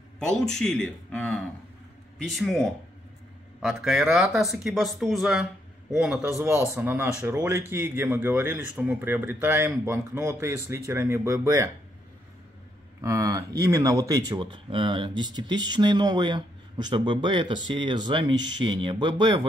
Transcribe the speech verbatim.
получили а, письмо от Кайрата Сакибастуза. Он отозвался на наши ролики, где мы говорили, что мы приобретаем банкноты с литерами бэ бэ. А, именно вот эти вот а, десятитысячные новые, потому что бэ бэ это серия замещения. бэ бэ